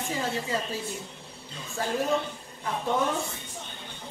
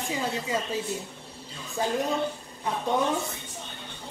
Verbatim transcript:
Gracias a Dios que ya estoy bien. Saludos a todos.